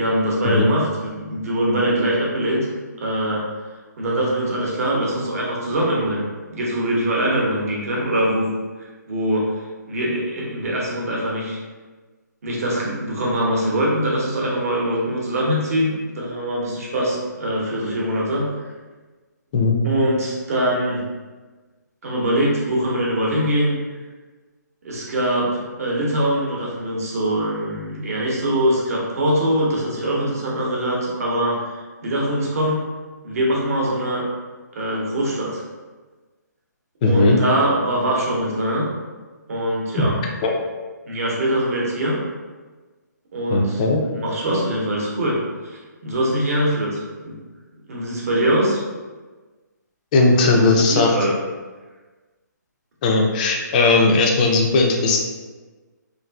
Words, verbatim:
Ja, und das war ja gemacht. Wir wurden beide gleich abgelehnt. Äh, und dann dachten wir uns, alles klar, lass uns doch einfach zusammen irgendwo hin. Jetzt, wo wir nicht mehr alleine irgendwo hingehen können oder wo, wo wir in, in der ersten Runde einfach nicht, nicht das bekommen haben, was wir wollten, dann lass uns doch einfach mal irgendwo, irgendwo zusammen hinziehen. Dann haben wir mal ein bisschen Spaß äh, für so vier Monate. Mhm. Und dann haben wir überlegt, wo können wir denn überall hingehen. Es gab äh, Litauen, da dachten wir uns so ähm, eher nicht so. Es gab Porto, das hat sich auch interessant angehört, aber wir dachten uns, komm, wir machen mal so eine äh, Großstadt. Und Mhm. da war Warschau mit drin. Und ja, ein Jahr später sind wir jetzt hier und Okay. macht Spaß auf jeden Fall, ist cool. Und so hat es mich hier angeführt. Und wie sieht es bei dir aus? Interessant. Ja. Ähm, erstmal super interessant.